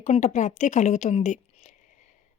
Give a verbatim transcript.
వైకుంఠ ప్రాప్తి కలుగుతుంది.